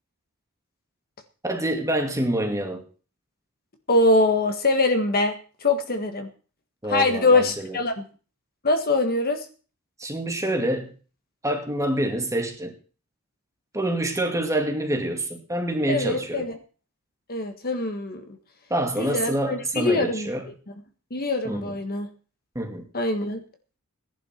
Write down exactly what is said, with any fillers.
Hadi ben kimim oynayalım. Oo, severim be. Çok severim. Haydi Vallahi bence de. başlayalım. Nasıl oynuyoruz? Şimdi şöyle aklından birini seçtin. Bunun üç dört özelliğini veriyorsun. Ben bilmeye Evet, çalışıyorum. evet. Evet. Hımm. Daha sonra Güzel. sıra Böyle sana biliyorum bu geçiyor. oyunu. Hı Biliyorum bu hı. oyunu. Hı hı. Aynen.